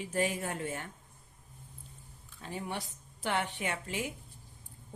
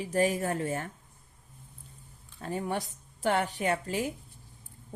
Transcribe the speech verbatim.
दही घालूया आणि मस्त अशी आपली